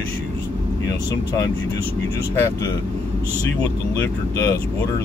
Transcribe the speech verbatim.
issues. You know, sometimes you just you just have to see what the lifter does. What are